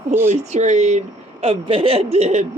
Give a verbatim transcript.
Holy train abandoned.